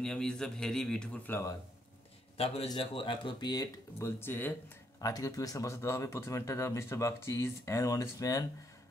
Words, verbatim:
নিয়ম is a very beautiful flower. তারপরে যে দেখো অ্যাপ্রোপ্রিয়েট বলছে আর্টিকেল প্রিপোজিশন বসাতে হবে। প্রথমেরটা mister Bagchi is an honest man,